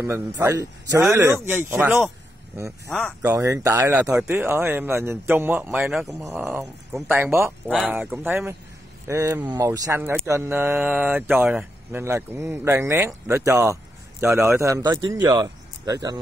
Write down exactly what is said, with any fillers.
mình phải đúng, xử lý liền gì xịt luôn. Ừ. Còn hiện tại là thời tiết ở em là nhìn chung á, mây nó cũng cũng tan bớt và à. cũng thấy mấy cái màu xanh ở trên uh, trời này, nên là cũng đang nén để chờ chờ đợi thêm tới chín giờ để cho